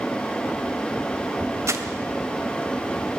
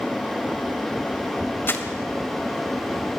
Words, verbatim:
(no speech)